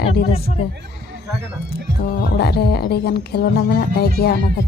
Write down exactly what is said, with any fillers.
ᱟᱹᱰᱤ ᱨᱟᱹᱥᱠᱟᱹ ᱛᱚ ᱚᱲᱟᱜ ᱨᱮ ᱟᱹᱰᱤ ᱜᱟᱱ ᱠᱷᱮᱞᱳᱱᱟ ᱢᱮᱱᱟᱜ ᱛᱟᱭ ᱜᱮᱭᱟ ᱚᱱᱟ